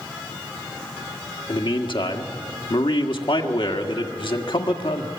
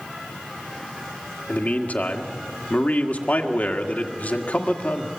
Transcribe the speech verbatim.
In the meantime, Marie was quite aware that it was incumbent on